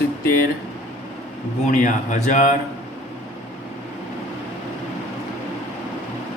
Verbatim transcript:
સિત્તેર ગુણ્યા હજાર